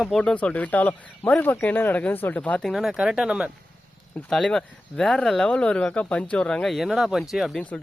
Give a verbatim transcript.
போட்டோன்னு சொல்லிட்டு விட்டாலும் மறுபக்கம் என்ன நடக்குதுன்னு சொல்லிட்டு பார்த்தீங்கன்னா கரெக்டாக நம்ம தலைவன் வேற லெவல் ஒரு பக்கம் பஞ்சு விடுறாங்க. என்னடா பஞ்சு அப்படின்னு சொல்லிட்டு